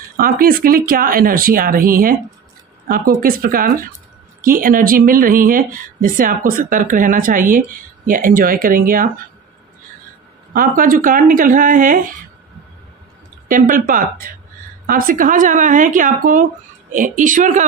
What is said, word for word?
आपकी इसके लिए क्या एनर्जी आ रही है, आपको किस प्रकार की एनर्जी मिल रही है जिससे आपको सतर्क रहना चाहिए या एंजॉय करेंगे आप। आपका जो कार्ड निकल रहा है टेम्पल पाथ, आपसे कहा जा रहा है कि आपको ईश्वर का